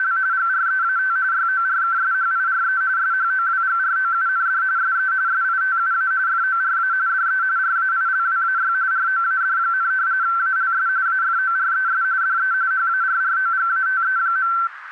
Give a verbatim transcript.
(no speech)